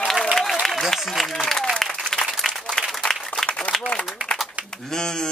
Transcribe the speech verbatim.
Merci Dominique. Le